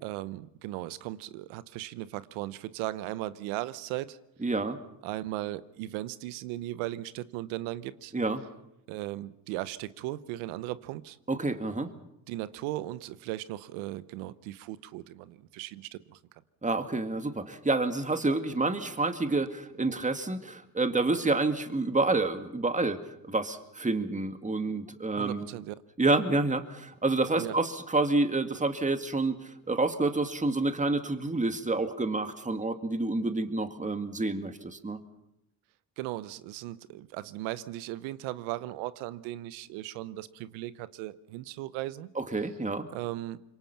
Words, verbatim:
Ähm, genau, es kommt äh, hat verschiedene Faktoren. Ich würde sagen, einmal die Jahreszeit, Ja. einmal Events, die es in den jeweiligen Städten und Ländern gibt. Ja. Ähm, die Architektur wäre ein anderer Punkt. Okay, aha. Die Natur und vielleicht noch, äh, genau, die Foodtour, die man in verschiedenen Städten machen kann. Ah, okay, ja super. Ja, dann s hast du ja wirklich mannigfaltige Interessen. Äh, da wirst du ja eigentlich ü überall überall was finden und, hundert ähm Prozent, ja. ja, ja, ja. Also, das heißt, du Ja. hast quasi, äh, das habe ich ja jetzt schon rausgehört, du hast schon so 'ne kleine To-do-Liste auch gemacht von Orten, die du unbedingt noch, ähm, sehen möchtest, ne? Genau, das es sind äh, also die meisten, die ich erwähnt habe, waren Orte, an denen ich, äh, schon das Privileg hatte, hinzureisen. Okay, ja. Ähm